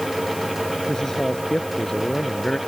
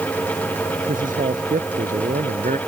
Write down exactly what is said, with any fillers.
This is how fifty the room.